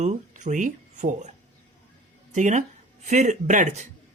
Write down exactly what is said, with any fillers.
To three four, ठीक है ना। फिर ब्रेड्थ